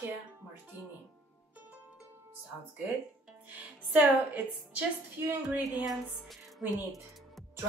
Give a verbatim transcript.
martini. Sounds good? So it's just a few ingredients. We need